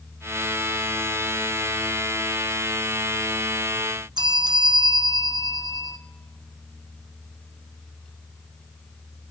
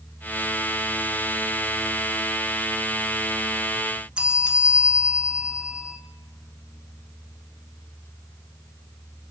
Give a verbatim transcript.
(no speech)